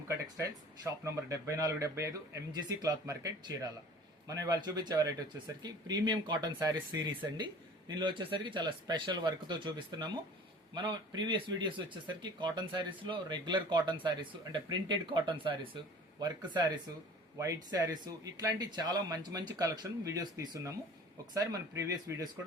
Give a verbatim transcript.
Textiles shop number డెబ్బై నాలుగు డెబ్బై ఐదు ఎంజీసీ క్లాత్ మార్కెట్ చీరాల. మనం ఇవాళ చూపించే వెరైటీ వచ్చేసరికి ప్రీమియం కాటన్ శారీస్ సిరీస్ అండి. దీనిలో వచ్చేసరికి చాలా స్పెషల్ వర్క్ తో చూపిస్తున్నాము. మనం ప్రీవియస్ వీడియోస్ వచ్చేసరికి కాటన్ శారీస్ లో రెగ్యులర్ కాటన్ శారీస్ అంటే printed cotton saris, work saris, white saris ఇట్లాంటి చాలా మంచి మంచి కలెక్షన్ వీడియోస్ తీస్తున్నాము. ఒకసారి మన ప్రీవియస్ వీడియోస్ కూడా